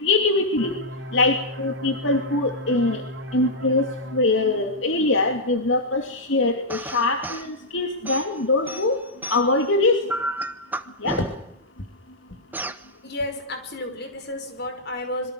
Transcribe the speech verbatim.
Creativity, like uh, people who uh, embrace fa- failure, develop a sheer, a sharp skills than those who avoid the risk. Yeah. Yes, absolutely. This is what I was